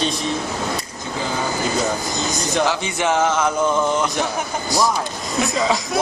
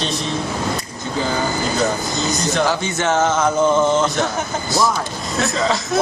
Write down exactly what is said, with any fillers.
Sisi juga juga Fiza. Fiza, halo. Fiza. Why? Fiza.